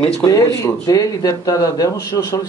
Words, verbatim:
Dele, dele deputado Adelmo, o senhor solicitou